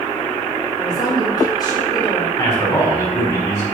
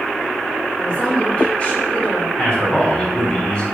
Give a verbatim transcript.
Has the ball, it would be easy.